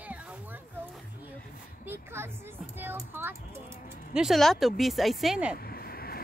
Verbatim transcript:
I want to go with you because it's still hot there. There's a lot of bees. I seen it.